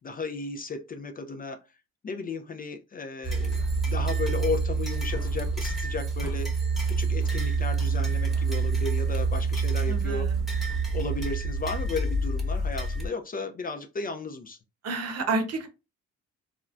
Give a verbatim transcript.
daha iyi hissettirmek adına, ne bileyim, hani, eee, daha böyle ortamı yumuşatacak, ısıtacak böyle küçük etkinlikler düzenlemek gibi olabilir ya da başka şeyler yapıyor Evet. olabilirsiniz. Var mı böyle bir durumlar hayatında yoksa birazcık da yalnız mısın? Ah, erkek